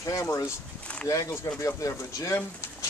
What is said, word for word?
cameras, the angle's going to be up there. But Jim